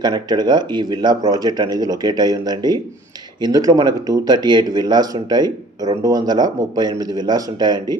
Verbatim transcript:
కనెక్టెడ్గా ఈ villa project అనేది locate అయి ఉందండి. ఇందులో మనకు టూ థర్టీ ఎయిట్ విల్లాస్ ఉంటాయి, రెండు వందల ముప్పై ఎనిమిది విల్లాస్ ఉంటాయండి.